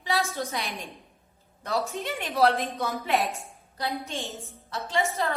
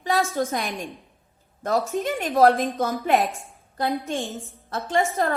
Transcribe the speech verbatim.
plastocyanin. The oxygen evolving complex contains a cluster